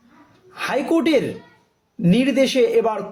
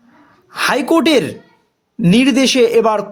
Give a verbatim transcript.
হাইকোর্টের নির্দেশে এবার